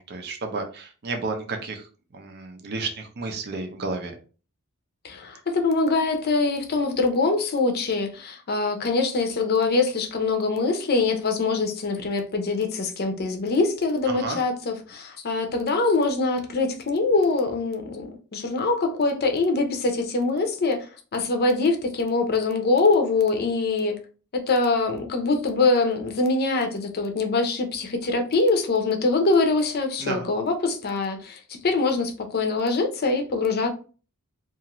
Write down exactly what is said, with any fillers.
То есть чтобы не было никаких, м, лишних мыслей в голове. Это помогает э, и в том, и в другом случае. А, Конечно, если в голове слишком много мыслей и нет возможности, например, поделиться с кем-то из близких Ага, домочадцев, а, тогда можно открыть книгу, м, журнал какой-то и выписать эти мысли, освободив таким образом голову. И это как будто бы заменяет вот эту вот небольшую психотерапию, словно ты выговорился, все, да. голова пустая. Теперь можно спокойно ложиться и погружаться